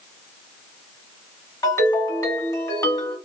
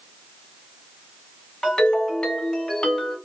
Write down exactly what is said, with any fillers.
(no speech)